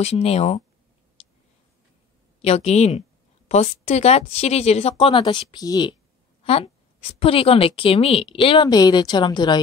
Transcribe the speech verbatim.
싶네요. 여긴 버스트갓 시리즈를 섞어놨다시피 한 스프리건 레퀴엠이 일반 베이들처럼 들어있어요.